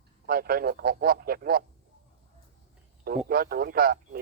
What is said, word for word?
ไม่เคยหลุดหกงวดเจ็ดงวดศูนย์ร้อยศูนย์ก็